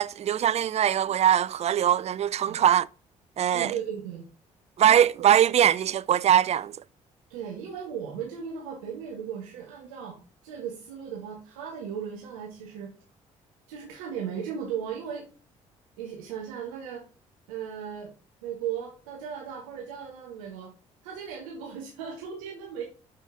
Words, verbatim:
流向另外一个国家的河流，咱就乘船，呃，对对对，玩玩一遍这些国家这样子。对，因为我们这边的话，北美如果是按照这个思路的话，它的游轮下来其实就是看点没这么多，因为你想想那个呃美国到加拿大或者加拿大到美国，它这两个国家中间都没